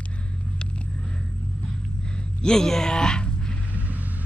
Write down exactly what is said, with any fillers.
Yeah, yeah.